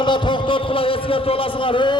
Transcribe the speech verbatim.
to'xtatib eskертib olasizlar.